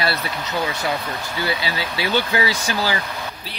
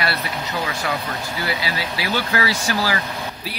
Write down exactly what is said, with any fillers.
has the controller software to do it, and they, they look very similar. The